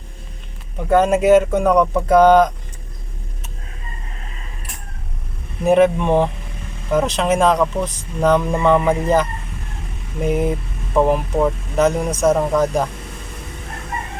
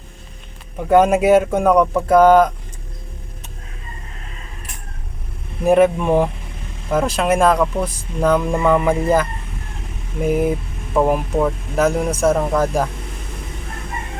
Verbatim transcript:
Pagka nag-aircon ako, pagka nirev mo, para siyang kinakapos na namamalya. May pawamport, lalo na sa arangkada.